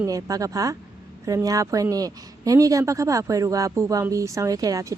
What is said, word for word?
နဲ့ဘကဖရမများအဖွဲ့နဲ့နယ်မြေကန်ဘကဖအဖွဲ့တို့ကပူးပေါင်းပြီးဆောင်ရွက်ခဲ့တာဖြစ်